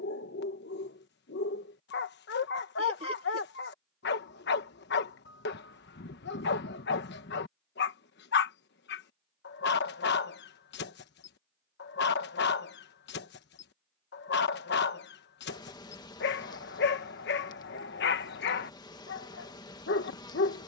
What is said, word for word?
(no speech)